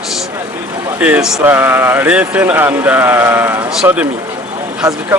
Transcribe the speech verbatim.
is uh, raping and uh, sodomy has become